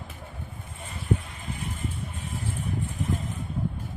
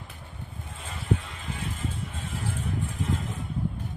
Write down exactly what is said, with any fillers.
(no speech)